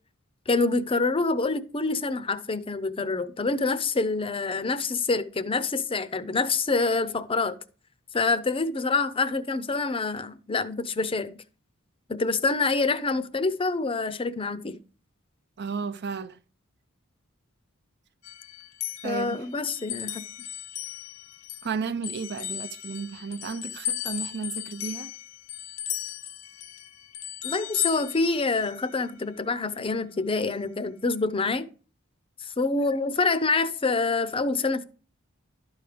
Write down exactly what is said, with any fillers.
كانوا بيكرروها، بقولك كل سنة حرفيا كانوا بيكرروها. طب انتوا نفس ال نفس السيرك بنفس الساحر بنفس الفقرات. فابتديت بصراحة في آخر كام سنة ما لا ما كنتش بشارك. كنت بستنى أي رحلة مختلفة وأشارك معاهم فيها. اه فعلا. طيب فبس يعني حتى. هنعمل ايه بقى دلوقتي في الامتحانات؟ عندك خطة ان احنا نذاكر بيها؟ والله بس هو في خطة أنا كنت بتبعها في أيام ابتدائي يعني، وكانت بتظبط معايا. ف- وفرقت معايا في في أول سنة